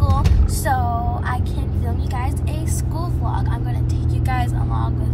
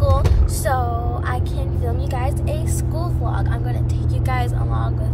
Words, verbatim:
school, so I can film you guys a school vlog. I'm gonna take you guys along with